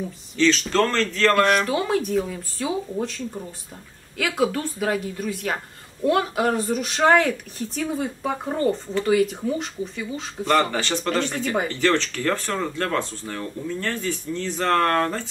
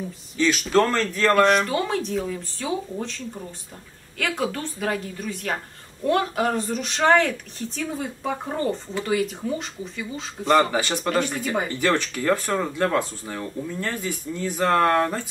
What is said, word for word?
И что мы делаем? И что мы делаем? Все очень просто. Экодус, дорогие друзья, он разрушает хитиновый покров вот у этих мушек, у фигушек. И ладно, все. Сейчас подождите. Девочки, я все для вас узнаю. У меня здесь не за... Знаете,